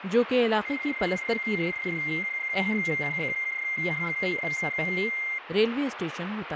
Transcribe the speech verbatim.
जो कि इलाक़े की पलस्तर की रेत के लिए अहम जगह है यहाँ कई अरसा पहले रेलवे स्टेशन होता